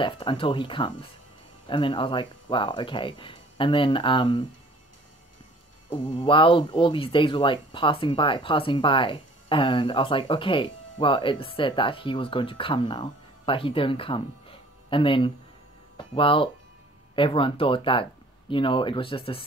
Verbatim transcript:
left until he comes. And then I was like, wow, okay. And then, um, while all these days were like passing by, passing by, and I was like, okay, well, it said that he was going to come now, but he didn't come. And then, while everyone thought that, you know, it was just a